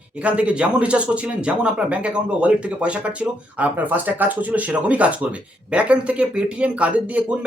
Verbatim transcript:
এখান থেকে যেমন রিচার্জ করছিলেন, যেমন আপনার ব্যাঙ্ক অ্যাকাউন্ট বা ওয়ালেট থেকে পয়সা কাটছিল আর আপনার ফাস্ট্যাগ কাজ করছিল, সেরকমই কাজ করবে। ব্যাক এন্ড থেকে পেটিএম কাদের দিয়ে কোন